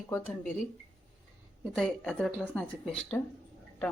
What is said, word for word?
कोथिंबीर, इथं अद्रक लसणाची पेस्ट,